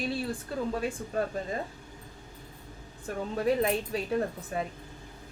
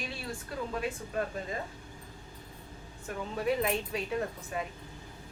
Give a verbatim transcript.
Daily யூஸ்க்கு ரொம்பவே சூப்பராக இருக்கும் அது. ஸோ ரொம்பவே லைட் வெயிட்டில் இருக்கும் சாரீ.